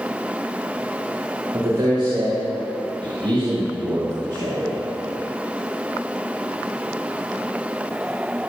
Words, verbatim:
And the third set, using the board for the shadow.